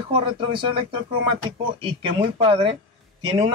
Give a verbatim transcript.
retrovisor electrocromático y que muy padre, tiene una